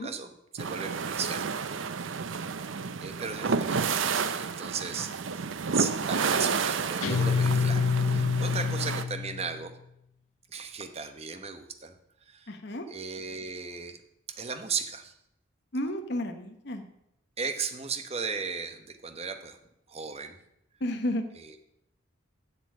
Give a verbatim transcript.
caso se vuelve comercial. Eh, pero no. Entonces, también es un red flag. Otra cosa que también hago, que también me gusta, Ajá. eh, es la música. Mm, qué maravilla. Ex músico de, de cuando era pues, joven. eh,